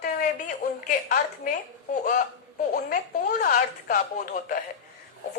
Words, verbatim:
हुए भी उनके अर्थ में उनमें पूर्ण अर्थ का बोध होता है।